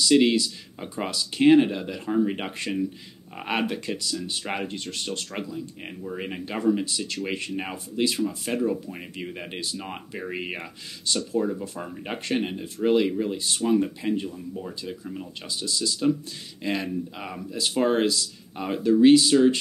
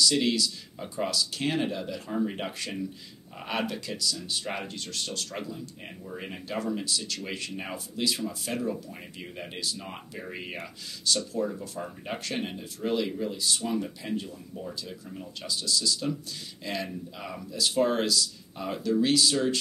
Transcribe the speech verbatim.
cities across Canada that harm reduction uh, advocates and strategies are still struggling. And we're in a government situation now, at least from a federal point of view, that is not very uh, supportive of harm reduction, and has really, really swung the pendulum more to the criminal justice system. And um, as far as uh, the research